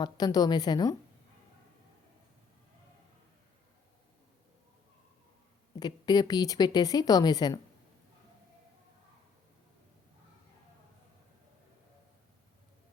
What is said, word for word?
మొత్తం తోమేశాను. గట్టిగా పీచి పెట్టేసి తోమేశాను.